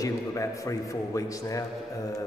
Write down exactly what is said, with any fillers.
Gym for about three, four weeks now. Uh,